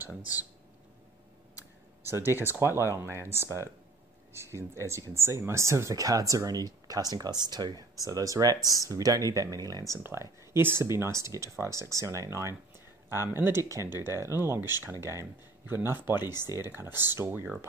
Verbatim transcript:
So the deck is quite light on lands, but as you can see, most of the cards are only casting costs two. So those rats, we don't need that many lands in play. Yes, it'd be nice to get to five, six, seven, eight, nine. Um, and the deck can do that. In a longish kind of game, you've got enough bodies there to kind of stall your opponent.